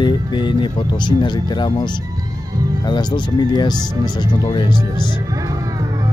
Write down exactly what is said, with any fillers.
De, de Potosí, reiteramos a las dos familias nuestras condolencias.